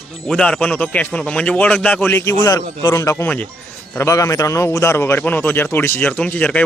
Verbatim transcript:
उधार पण होतो, कॅश पण होतो, म्हणजे ओळख दाखवली की उधार करून टाकू म्हणजे. तर बघा मित्रांनो, उधार वगैरे पण होतो. जर थोडीशी जर तुमची जर काही